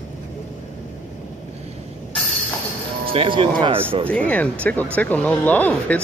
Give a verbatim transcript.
Stan's getting tired, folks. Stan, tickle, tickle, no love. It's